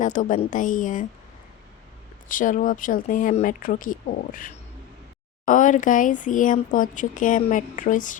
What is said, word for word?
ना तो बनता ही है। चलो अब चलते हैं मेट्रो की ओर। और गाइस ये हम पहुंच चुके हैं मेट्रो